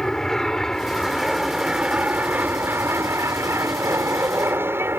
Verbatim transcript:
(no speech)